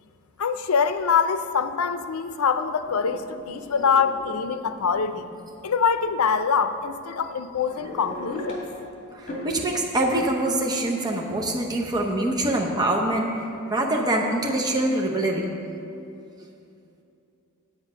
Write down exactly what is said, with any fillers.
And sharing knowledge sometimes means having the courage to teach without claiming authority, inviting dialogue instead of imposing conclusions. which makes every conversation an opportunity for mutual empowerment rather than intellectual rebellion.